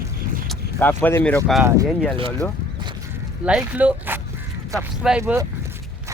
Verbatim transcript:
కాకపోతే మీరు ఒక ఏం చేయాలి, వాళ్ళు లైక్లు, సబ్స్క్రైబ్,